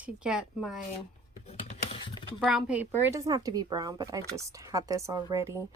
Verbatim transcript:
to get my brown paper. It doesn't have to be brown, but I just had this already.